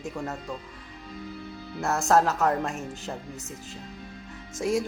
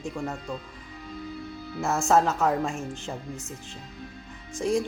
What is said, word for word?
ko na to na sana karmahin siya, visit siya. So yun